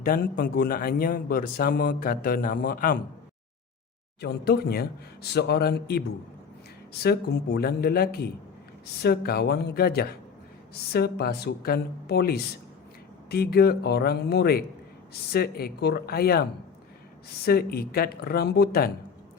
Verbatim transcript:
dan penggunaannya bersama kata nama am. Contohnya, seorang ibu, sekumpulan lelaki, sekawan gajah, sepasukan polis, tiga orang murid, seekor ayam, seikat rambutan,